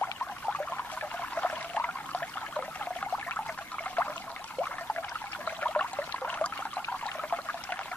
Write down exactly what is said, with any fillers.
(no speech)